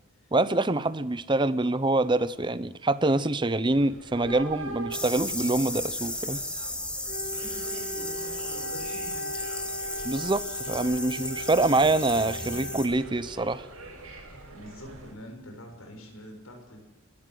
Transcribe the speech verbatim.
وقال في الاخر ما حدش بيشتغل باللي هو درسه، يعني حتى الناس اللي شغالين في مجالهم ما بيشتغلوش باللي هم درسوه، فاهم؟ بالظبط. فمش مش مش فارقه معايا انا خريج كليتي الصراحه. بالظبط، لا انت تعرف تعيش، لا تعرف